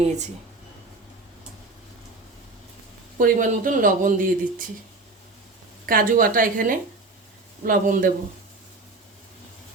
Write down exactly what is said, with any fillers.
নিয়েছি। পরিমাণ মতন লবণ দিয়ে দিচ্ছি। কাজু বাটা এখানে লবণ দেব।